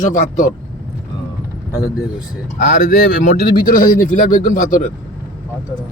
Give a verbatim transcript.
পাথর পাথর দিয়ে করছে আর যে মসজিদের ভিতরে সাজিয়ে ফিলার বেগুন পাথরের পাথর